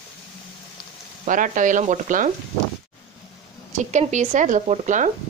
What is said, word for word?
பரோட்டாவையெல்லாம் போட்டுக்கலாம். சிக்கன் பீஸை இதில் போட்டுக்கலாம்.